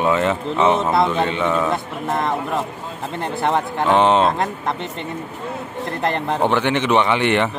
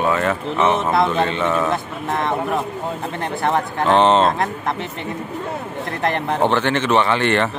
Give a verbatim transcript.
Oh ya, dulu tahun dua ribu tujuh belas pernah umroh, tapi naik pesawat. Sekarang oh. kangen, tapi pengen cerita yang baru. Oh berarti ini kedua kali ya?